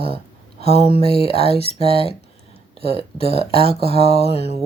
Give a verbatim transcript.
homemade ice pack, the, the alcohol and